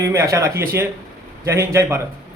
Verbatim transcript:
મેં આશા રાખીએ છીએ. જય હિન્દ, જય ભારત.